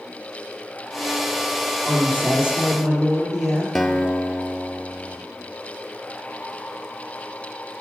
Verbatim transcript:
Saya selalu menemui dia.